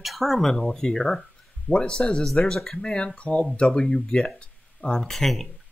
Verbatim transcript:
terminal here, what it says is there's a command called wget on Kane.